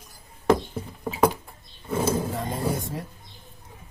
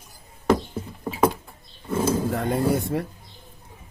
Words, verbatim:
डालेंगे इसमें